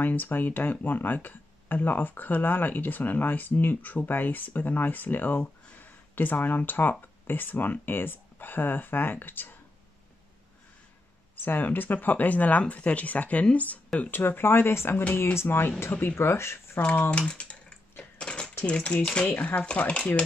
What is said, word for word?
lines where you don't want like a lot of colour, like you just want a nice neutral base with a nice little design on top, this one is perfect. So I'm just going to pop those in the lamp for thirty seconds. So to apply this, I'm going to use my tubby brush from Tia's Beauty. I have quite a few of